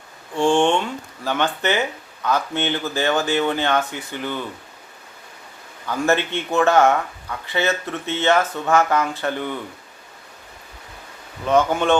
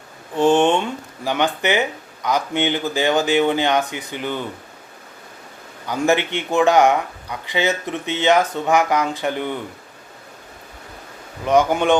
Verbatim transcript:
ఓం నమస్తే. ఆత్మీయులకు దేవదేవుని ఆశీస్సులు. అందరికీ కూడా అక్షయ తృతీయ శుభాకాంక్షలు. లోకములో